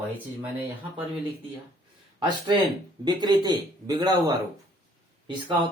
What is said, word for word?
वही चीज मैंने यहां पर भी लिख दिया। अस्ट्रेन विकृति, बिगड़ा हुआ रूप, इसका